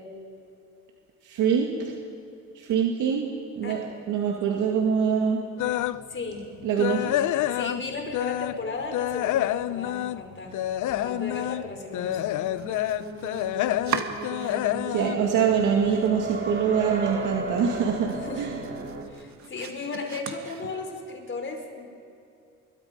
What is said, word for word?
Shrink, Shrinking, no, no me acuerdo cómo... Sí. ¿La conoces? Sí, vi la primera temporada, no sé cómo sí, o sea, bueno, a mí como psicóloga me encanta. Sí, es muy buena. De hecho, uno de los escritores